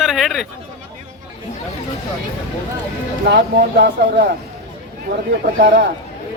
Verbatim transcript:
Sir ಹೇಳ್ರಿ. ನಾಗಮೋಹನ್ ದಾಸ್ ಅವರ ವರದಿಯ ಪ್ರಕಾರ